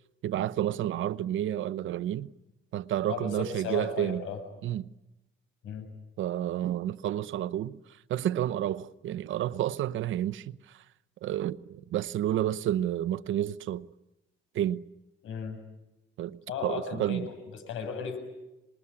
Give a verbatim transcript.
يبعت له مثلا عرض ب مية ولا تمانين، فانت اه الرقم ده بالظبط، مش هيجيلك سعره قليل تاني. اه. امم مم. فنخلص على طول. نفس الكلام اراوخو، يعني اراوخو اصلا كان هيمشي، آه، بس لولا بس ان مارتينيز اتصاب تاني. مم. اه اه كان ف- تريده، بس كان هيروح ليفر.